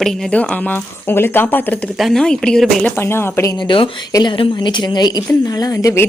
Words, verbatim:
அப்படின்னதும், ஆமாம் உங்களை காப்பாற்றுறதுக்கு தான் நான் இப்படி ஒரு வேலை பண்ணேன் அப்படின்னதும், எல்லாரும் மன்னிச்சிருங்க, இத்தனை நாளாக வந்து